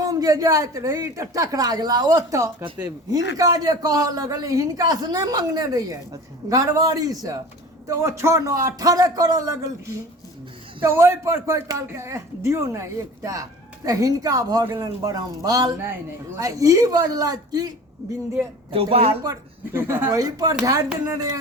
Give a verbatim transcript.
हम जे जाइत रही तो टकरा गेला ओतऽ कते हिनका जे कह लगल हिनका से नहीं मांगने रहिए घरवारी से तो वो छो न अठारह कर लगल की तो वही पर कोई कहल दियो ना एकटा तो हिनका भ गेलन बरहम बाल नहीं नहीं ई बदला की बिंदे चौपाल पर वही पर झाड़ देने रहे।